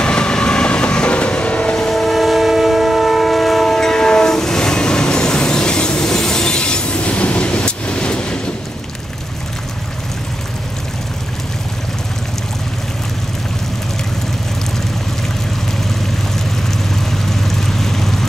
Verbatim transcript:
(no speech)